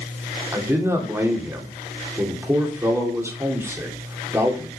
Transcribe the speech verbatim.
I did not blame him, for the poor fellow was homesick, doubtless